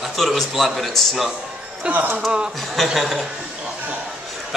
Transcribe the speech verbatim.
I thought it was blood, but it's not. Oh.